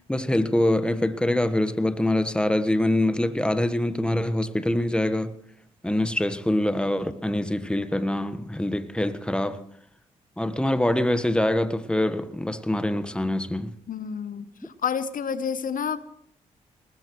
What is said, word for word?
बस हेल्थ को इफेक्ट करेगा, फिर उसके बाद तुम्हारा सारा जीवन, मतलब कि आधा जीवन तुम्हारा हॉस्पिटल में ही जाएगा। अन स्ट्रेसफुल और अनईजी फील करना, हेल्थ हेल्थ खराब, और तुम्हारा बॉडी वैसे जाएगा तो फिर बस तुम्हारे नुकसान है उसमें। हम्म और इसकी वजह से ना